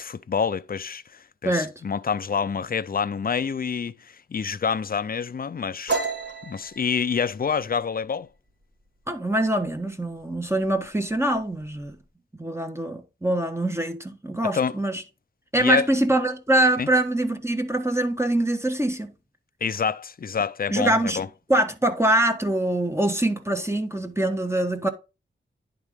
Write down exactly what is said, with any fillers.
de futebol e depois penso que Certo. montámos lá uma rede lá no meio e, e jogámos à mesma, mas não sei. E, e és boa a jogar voleibol? Ah, mais ou menos, não, não sou nenhuma profissional, mas eh, vou dando, vou dando um jeito. Gosto, Então, mas é e mais é. principalmente para, Sim? para me divertir e para fazer um bocadinho de exercício. Exato, exato, é bom, é Jogámos bom. quatro para quatro ou ou cinco para cinco, depende de, de qual